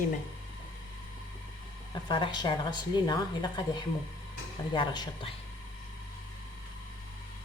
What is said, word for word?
كيما الفرح شعل غسلينا الا قاعد يحمو غادي على الشطح.